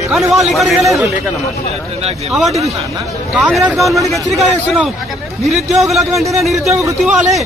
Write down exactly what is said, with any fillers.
కానీ వాళ్ళు ఇక్కడికి వెళ్ళలేదు. కాబట్టి కాంగ్రెస్ గవర్నమెంట్ హెచ్చరిక చేస్తున్నాం, నిరుద్యోగులకు వెంటనే నిరుద్యోగ వృత్తి ఇవ్వాలి.